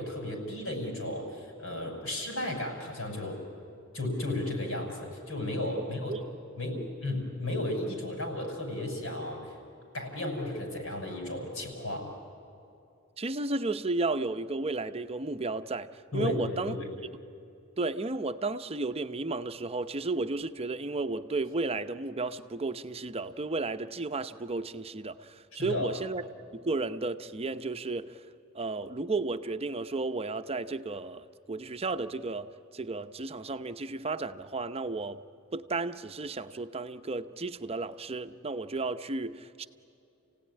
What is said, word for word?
特别低的一种呃失败感，好像就就就是这个样子，就没有没有没嗯没有一种让我特别想改变或者是怎样的一种情况。其实这就是要有一个未来的一个目标在，因为对我当时对对对，因为我当时有点迷茫的时候，其实我就是觉得，因为我对未来的目标是不够清晰的，对未来的计划是不够清晰的，所以我是的，现在一个人的体验就是，呃，如果我决定了说我要在这个国际学校的这个这个职场上面继续发展的话，那我不单只是想说当一个基础的老师，那我就要去